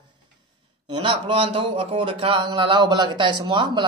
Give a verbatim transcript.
Ngena peluang tu aku dekat ngelalau bala kita semua.